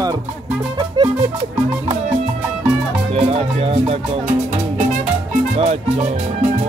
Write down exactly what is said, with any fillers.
¿Será que anda con un cacho?